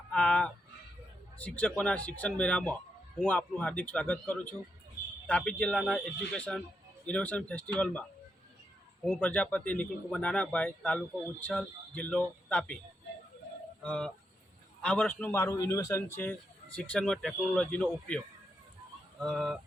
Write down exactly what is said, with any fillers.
આ શિક્ષકોના શિક્ષણ મેળામાં હું આપનું હાર્દિક સ્વાગત કરું છું। તાપી જિલ્લાના એજ્યુકેશન ઇનોવેશન ફેસ્ટિવલમાં હું પ્રજાપતિ નિકુલકુમાર નાનાભાઈ, તાલુકો ઉચ્છલ, જિલ્લો તાપી। આ વર્ષનું મારું ઇનોવેશન છે શિક્ષણમાં ટેકનોલોજીનો ઉપયોગ।